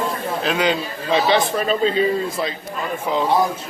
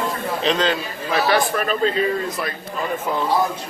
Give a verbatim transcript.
And then my best friend over here is like on her phone.